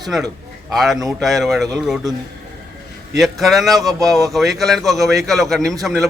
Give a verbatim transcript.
చూస్తున్నాడు ఆడ నూట ఇరవై అడుగులు రోడ్డు ఉంది. ఎక్కడైనా ఒక ఒక వెహికల్ ఒక వెహికల్ ఒక నిమిషం నిలబడి